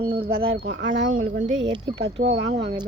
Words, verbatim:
முந்நூறுபா தான் இருக்கும். ஆனால் உங்களுக்கு வந்து ஏற்றி பத்து ரூபா வாங்குவாங்க.